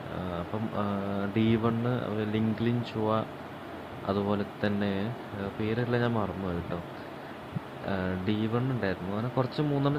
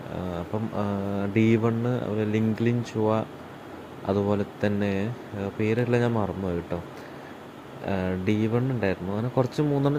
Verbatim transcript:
അപ്പം D one ലിങ്ക്ലിൻ ചുവ, അതുപോലെ തന്നെ പേരെല്ലാം ഞാൻ മറന്നു കേട്ടോ. ഡി വൺ ഉണ്ടായിരുന്നു, അങ്ങനെ കുറച്ച് മൂന്നെണ്ണം